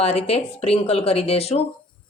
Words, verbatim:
આ રીતે સ્પ્રિંકલ કરી દેશું।